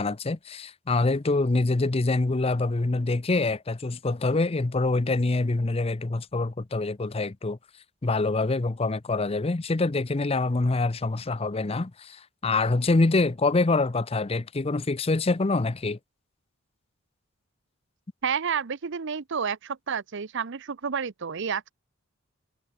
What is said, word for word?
বানাচ্ছে। আমাদের একটু নিজেদের ডিজাইন গুলা বা বিভিন্ন দেখে একটা চুজ করতে হবে, এরপরে ওইটা নিয়ে বিভিন্ন জায়গায় একটু খোঁজ খবর করতে হবে যে কোথায় একটু ভালোভাবে এবং কমে করা যাবে, সেটা দেখে নিলে আমার মনে হয় আর সমস্যা হবে না। আর হচ্ছে এমনিতে কবে করার কথা, ডেট কি কোনো ফিক্স হয়েছে এখনো নাকি? হ্যাঁ হ্যাঁ, আর বেশি দিন নেই তো, এক সপ্তাহ আছে, এই সামনের শুক্রবারই তো, এই আজ